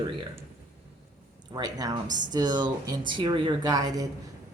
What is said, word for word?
Right now I'm still interior guided.